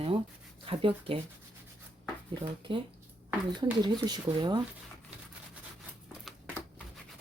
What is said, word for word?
가볍게 이렇게 한번 손질해 주시고요.